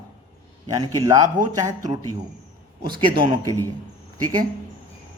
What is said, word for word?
यानी कि लाभ हो चाहे त्रुटि हो, उसके दोनों के लिए, ठीक है।